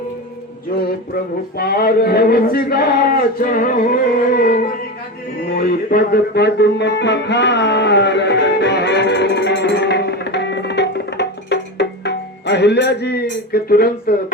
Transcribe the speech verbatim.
जो प्रभु पार सिगाचो मोई पद पद्म पखार। अहिल्या जी के तुरंत